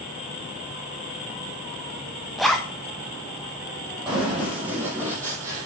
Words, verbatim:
(no speech)